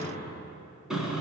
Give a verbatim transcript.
(no speech)